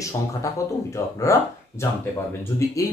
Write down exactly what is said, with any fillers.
সংখ্যাটা কত ওইটা আপনারা জানতে পারবেন যদি এই